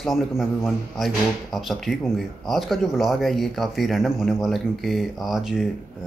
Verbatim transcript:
अस्सलाम वालेकुम everyone, I hope आप सब ठीक होंगे। आज का जो व्लॉग है ये काफ़ी रैंडम होने वाला है क्योंकि आज